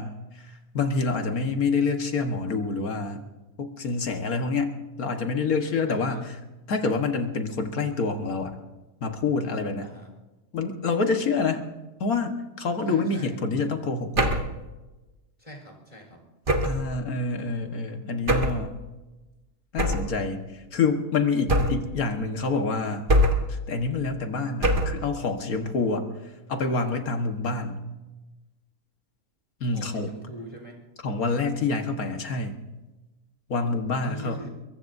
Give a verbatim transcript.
บางทีเราอาจจะไม่ไม่ได้เลือกเชื่อหมอดูหรือว่าพวกสินแสอะไรพวกเนี้ยเราอาจจะไม่ได้เลือกเชื่อแต่ว่าถ้าเกิดว่ามันดันเป็นคนใกล้ตัวของเราอะมาพูดอะไรแบบเนี้ยมันเราก็จะเชื่อนะเพราะว่าเขาก็ดูไม่มีเหตุผลที่จะต้องโกหกใช่ครับใช่ครับอ่าเออเออเอออันนี้ก็น่าสนใจคือมันมีอีกอีกอย่างหนึ่งเขาบอกว่า แต่อันนี้มันแล้วแต่บ้านนะคือเอาของสีชมพูอะเอาไปวางไว้ตามมุมบ้านอืมของของสีชมพูใช่ไหมของวันแรกที่ย้ายเข้าไปอ่ะใช่ วางมุมบ้านแล้วก็